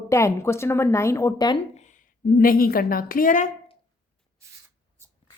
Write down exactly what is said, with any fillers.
Ten, question number nine और ten नहीं करना। क्लियर है?